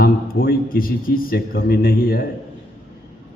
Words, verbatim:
हम कोई किसी चीज़ से कमी नहीं है।